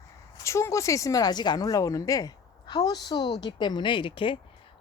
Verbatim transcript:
추운 곳에 있으면 아직 안 올라오는데 하우스이기 때문에 이렇게